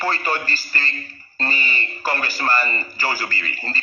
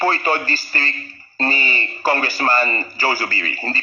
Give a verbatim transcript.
po ito district ni Congressman Joe Zubiri. Hindi